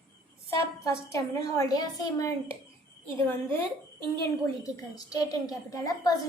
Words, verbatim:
Sub first terminal holiday assignment. இது வந்து Indian political state and கேபிட்டலில் person